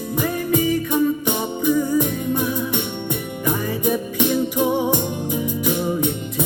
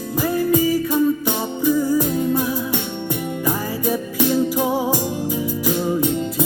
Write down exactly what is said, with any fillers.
ไม่มีคำตอบเรื่อยมาได้แต่เพียงโทร